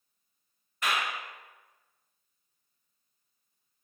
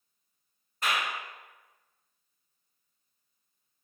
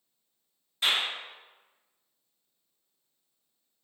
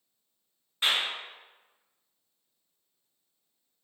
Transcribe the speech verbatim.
(no speech)